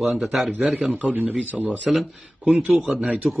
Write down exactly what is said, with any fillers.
وأنت تعرف ذلك من قول النبي صلى الله عليه وسلم: كنت قد نهيتكم